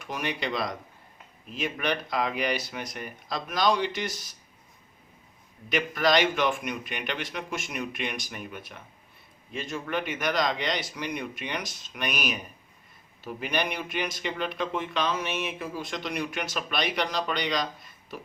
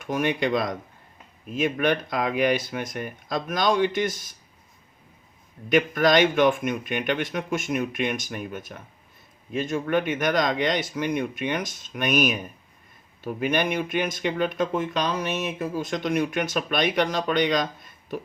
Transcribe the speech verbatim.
होने के बाद ये ब्लड आ गया इसमें से, अब now it is deprived of nutrient, अब इसमें कुछ न्यूट्रिएंट्स नहीं बचा। ये जो ब्लड इधर आ गया इसमें न्यूट्रिएंट्स नहीं है, तो बिना न्यूट्रिएंट्स के ब्लड का कोई काम नहीं है, क्योंकि उसे तो न्यूट्रिएंट सप्लाई करना पड़ेगा। तो